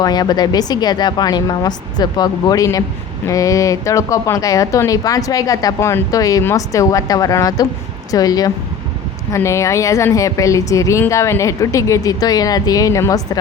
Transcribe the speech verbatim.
અહીંયા બધા બેસી ગયા હતા પાણીમાં મસ્ત પગ બોળીને. તડકો પણ કાંઈ હતો નહીં, પાંચ વાગ્યા હતા પણ તોય મસ્ત એવું વાતાવરણ હતું, જોઈ લ્યો. અને અહીંયા છે ને પેલી જે રિંગ આવે ને એ તૂટી ગઈ હતી, તો એનાથી એને મસ્ત